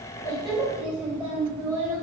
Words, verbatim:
Este lo presenta en un plural